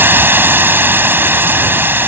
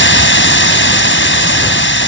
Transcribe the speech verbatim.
(no speech)